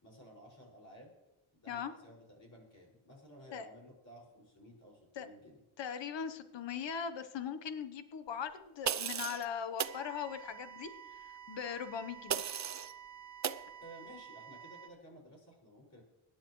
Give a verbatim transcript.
مثلا عشر العاب، ده هيبقى اه سعره تقريبا كام؟ مثلا هيبقى ت- عامل له بتاع خمسمية او ستمية ت- جنيه. تقريبا ستمية، بس ممكن نجيبه بعرض من على وفرها والحاجات دي ب أربعمية جنيه. آه ماشي، احنا كده كده كمدرسه احنا ممكن